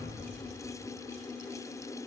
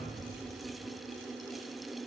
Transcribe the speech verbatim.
(no speech)